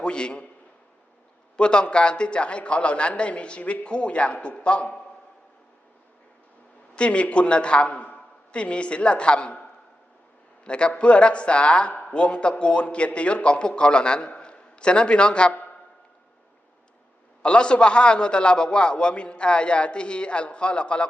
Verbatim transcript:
ผู้หญิงเพื่อต้องการที่จะให้เขาเหล่านั้นได้มีชีวิตคู่อย่างถูกต้องที่มีคุณธรรมที่มีศีลธรรมนะครับเพื่อรักษาวงตระกูลเกียรติยศของพวกเขาเหล่านั้นฉะนั้นพี่น้องครับอัลลอฮฺซุบฮานะฮูวะตะอาลาบอกว่าวะมินอายาติฮิอัลคอละกะละ